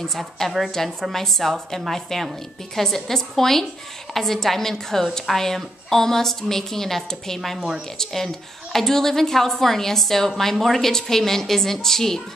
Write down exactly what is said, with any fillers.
things I've ever done for myself and my family, because at this point as a diamond coach I am almost making enough to pay my mortgage, and I do live in California, so my mortgage payment isn't cheap.